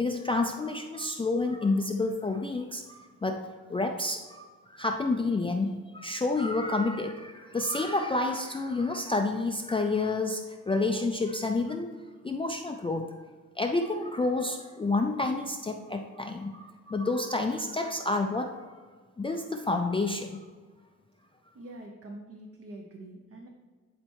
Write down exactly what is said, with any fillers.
because transformation is slow and invisible for weeks, but reps happen daily and show you are committed. The same applies to you know studies, careers, relationships, and even emotional growth. Everything grows one tiny step at a time, but those tiny steps are what builds the foundation. Yeah, I completely agree. And